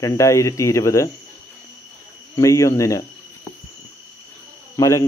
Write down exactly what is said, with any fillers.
രണ്ടായിരത്തി ഇരുപത് മെയ് ഒന്നിന് മലങ്കര